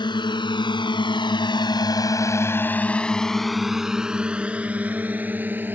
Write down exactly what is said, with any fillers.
(no speech)